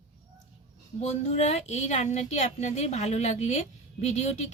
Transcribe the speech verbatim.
বন্ধুরা, এই রান্নাটি আপনাদের ভালো লাগলে ভিডিওটি